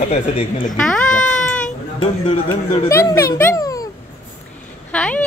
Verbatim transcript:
तो ऐसे देखने लगी। हाय।